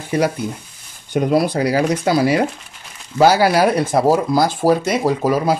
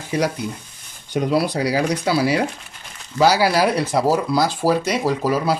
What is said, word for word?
gelatina. Se los vamos a agregar de esta manera. Va a ganar el sabor más fuerte o el color más